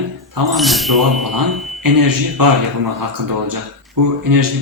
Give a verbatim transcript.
tamamen doğal olan enerji bar yapımı hakkında olacak. Bu enerji